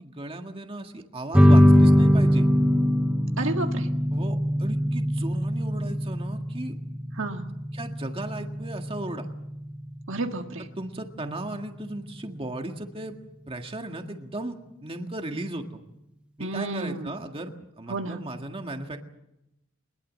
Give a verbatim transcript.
गळ्यामध्ये ना अशी आवाज वाचलीच नाही पाहिजे. अरे बापरे! हो आणि इतकी जोराने ओरडायचं ना, की हां. अख्ख्या जगाला ऐकू येईल असा ओरडा. अरे तर बापरे! तुमचा तणाव आणि तो तुमची बॉडीचं ते प्रेशर आहे ना, ते एकदम नेमकं रिलीज होतो. मी काय करायचं हम्म. अगर हो मतलब ना. माझं ना मॅन्युफॅक्चर